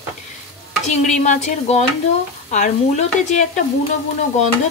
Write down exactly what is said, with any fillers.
চিংড়ি মাছের গন্ধ আর মূলোতে যে একটা বুনো বুনো গন্ধ